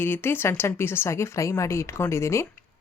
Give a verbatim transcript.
ಈ ರೀತಿ ಸಣ್ಣ ಸಣ್ಣ ಪೀಸಸ್ ಆಗಿ ಫ್ರೈ ಮಾಡಿ ಇಟ್ಕೊಂಡಿದ್ದೀನಿ.